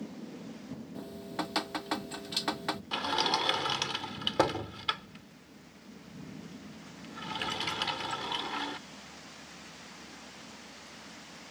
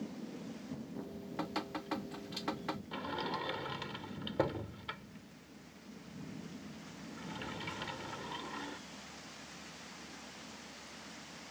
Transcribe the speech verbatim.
(no speech)